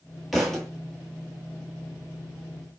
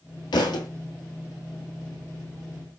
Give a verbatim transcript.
(no speech)